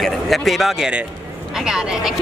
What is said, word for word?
Get it. Babe, I'll get it. I got it. I can't